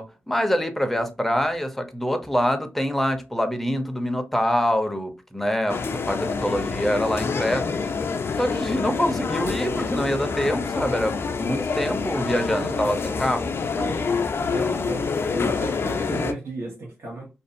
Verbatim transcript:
mais ali para ver as praias, só que do outro lado tem lá, tipo, o labirinto do Minotauro, porque, né, a parte da mitologia era lá em Creta. Só que a gente não conseguiu ir, porque não ia dar tempo, sabe? Era muito tempo viajando, estava sem carro. Dias, tem que ficar